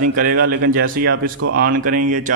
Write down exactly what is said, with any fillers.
करेगा, लेकिन जैसे ही आप इसको ऑन करेंगे